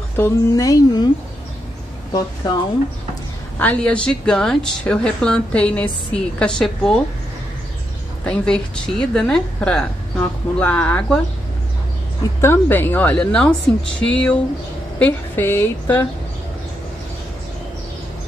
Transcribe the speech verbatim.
Tô nenhum botão. Ali a gigante, eu replantei nesse cachepô. Tá invertida, né? Pra não acumular água. E também, olha, não sentiu. Perfeita.